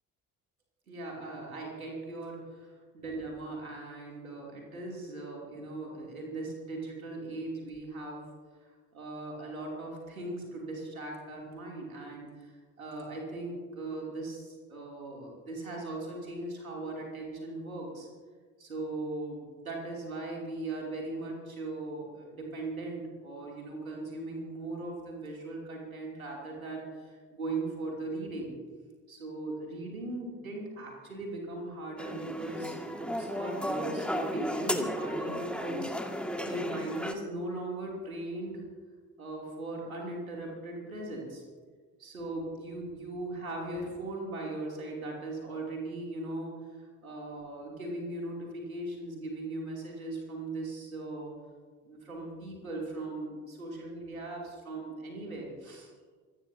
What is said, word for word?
Yeah, uh, I get your dilemma, and uh, it is, uh, you know, in this digital age, we have uh, a lot of things to distract our mind, and uh, I think uh, this uh, this has also changed how our attention works. So that is why we are very much uh, dependent, or you know, consuming more of the visual content rather than going for the reading. So reading didn't actually become harder because books were more available, right? The mind is no longer trained uh, for uninterrupted presence. So you you have your phone by your side that is already, you know, uh, giving you notifications, giving you messages from this uh, from people, from social media apps, from anywhere.